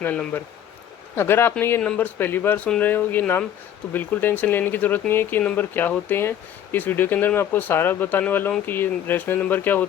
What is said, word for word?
अपना नंबर। अगर आपने ये नंबर्स पहली बार सुन रहे हो ये नाम, तो बिल्कुल टेंशन लेने की ज़रूरत नहीं है कि ये नंबर क्या होते हैं। इस वीडियो के अंदर मैं आपको सारा बताने वाला हूँ कि ये रैशनल नंबर क्या होते हैं।